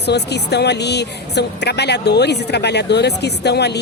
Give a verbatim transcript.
Pessoas que estão ali, são trabalhadores e trabalhadoras que estão ali